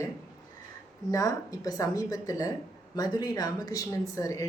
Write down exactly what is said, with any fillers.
நான் இப்போ சமீபத்தில் மதுரை ராமகிருஷ்ணன் சார்